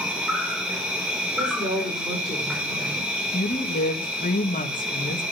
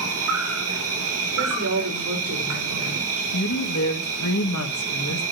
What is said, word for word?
This is all the torture. Beauty lived three months in this